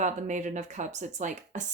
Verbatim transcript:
about the Maiden of Cups, it's like a